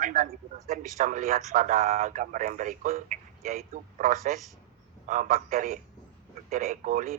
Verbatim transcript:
dan Ibu dosen bisa melihat pada gambar yang berikut, yaitu proses uh, bakteri bakteri E. coli